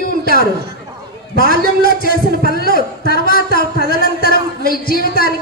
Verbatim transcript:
ఉంటారు. బాల్యంలో చేసిన పనులు తర్వాత తదనంతరం మీ జీవితానికి